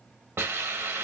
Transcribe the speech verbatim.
(no speech)